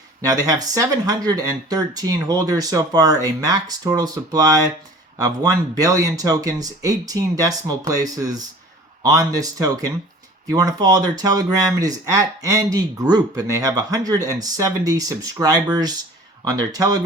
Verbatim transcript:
Now they have seven hundred thirteen holders so far, a max total supply of one billion tokens, eighteen decimal places on this token. If you want to follow their Telegram, it is at Andy Group, and they have one hundred seventy subscribers on their Telegram.